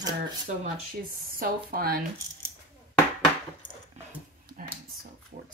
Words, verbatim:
her so much. She's so fun. All right, so fourteen.